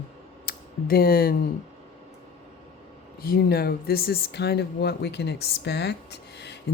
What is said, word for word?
then, you know, this is kind of what we can expect.